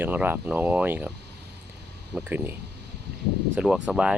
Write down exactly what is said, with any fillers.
ยังรากน้อยครับเมื่อคืนนี้สะดวกสบาย